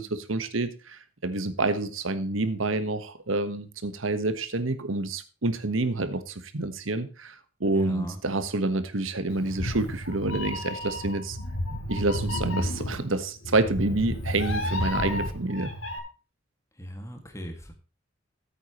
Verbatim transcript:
Situation steht. Äh, wir sind beide sozusagen nebenbei noch, ähm, zum Teil selbstständig, um das Unternehmen halt noch zu finanzieren. Und Ja. da hast du dann natürlich halt immer diese Schuldgefühle, weil du denkst: „Ja, ich lasse den jetzt ich lasse sozusagen das zwe das zweite Baby hängen für meine eigene Familie.“ Ja, okay. Ver